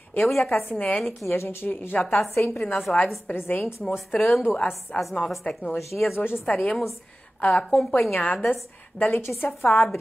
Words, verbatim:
Eu e a Cassinelli, que a gente já está sempre nas lives presentes, mostrando as, as novas tecnologias, hoje estaremos uh, acompanhadas da Letícia Fabre,